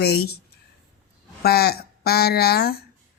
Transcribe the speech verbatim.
pa, para